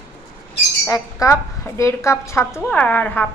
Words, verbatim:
এক কাপ দেড় কাপ ছাতু আর হাফ